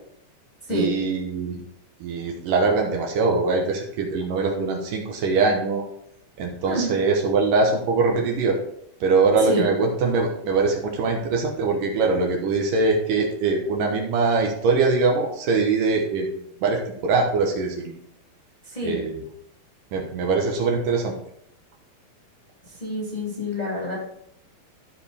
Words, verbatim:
Sí. y, y la alargan demasiado. Hay veces que telenovelas duran cinco o seis años, entonces eso igual la hace un poco repetitiva. Pero ahora lo que me Sí. cuentan me, me parece mucho más interesante porque, claro, lo que tú dices es que eh, una misma historia, digamos, se divide en varias temporadas, por así decirlo. Sí. Eh, me, me parece súper interesante. Sí, sí, sí, la verdad.